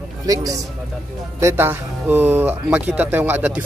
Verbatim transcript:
Flex. Teta, uh, makita tayo nga dati